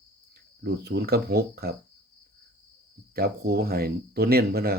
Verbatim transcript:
รูดศูนย์กับหกครับจับคู่ให้ตัวเน้นเพิ่นน่ะ